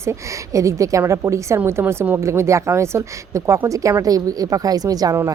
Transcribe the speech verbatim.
এদিক দিয়ে ক্যামেরাটা পড়ে গেছে আর মুই তো মনে হচ্ছে মুখ দেখে দেখা হয়েছিল কিন্তু কখন যে ক্যামেরাটা এপাক হয়ে গেছে আমি জানো না।